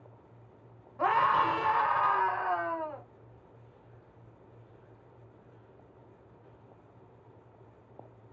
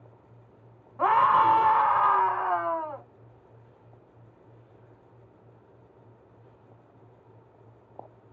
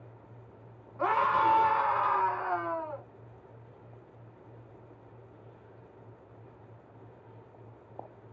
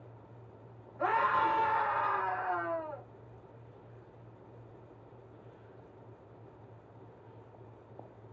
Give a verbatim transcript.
(no speech)